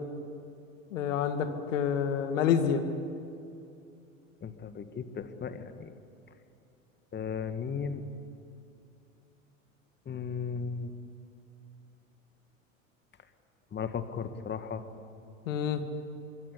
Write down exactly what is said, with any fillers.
آه، عندك آه، ماليزيا. انت بتجيب اسماء يعني. آه ميم. مم، ما افكر بصراحة. مم.